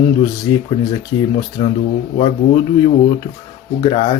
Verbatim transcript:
um dos ícones aqui mostrando o agudo e o outro o grave.